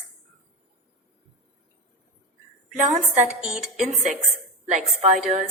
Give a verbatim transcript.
Plants that eat insects like spiders,